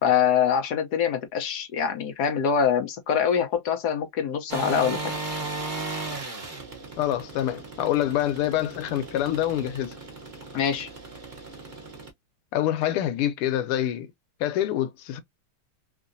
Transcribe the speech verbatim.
فعشان الدنيا ما تبقاش يعني فاهم اللي هو مسكرة قوي، هحط مثلا ممكن نص معلقة ولا حاجة. خلاص تمام، هقول لك بقى ازاي بقى نسخن الكلام ده ونجهزها. ماشي. اول حاجه هتجيب كده زي كاتل وتس...